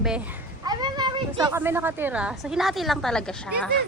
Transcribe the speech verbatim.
Be. Gusto kami nakatira. So, hinati lang talaga siya.